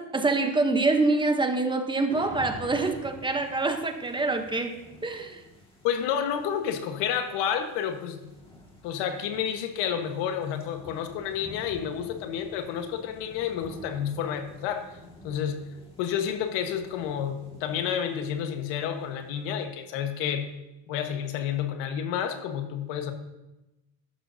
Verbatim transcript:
a salir con diez niñas al mismo tiempo para poder escoger a cuál vas a querer o qué? Pues no, no como que escoger a cuál, pero pues, pues aquí me dice que a lo mejor, o sea, conozco una niña y me gusta también, pero conozco otra niña y me gusta también su forma de pensar. Entonces, pues yo siento que eso es como, también obviamente siendo sincero con la niña y que sabes que voy a seguir saliendo con alguien más, como tú puedes